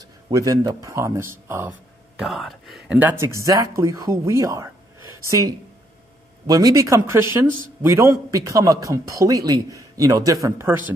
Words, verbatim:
within the promise of God. And that's exactly who we are. See, when we become Christians, we don't become a completely, you know, different person.